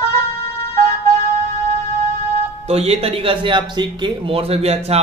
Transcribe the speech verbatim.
तो ये तरीका से आप सीख के मोर से भी अच्छा